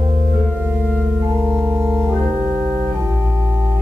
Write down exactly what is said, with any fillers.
(no speech)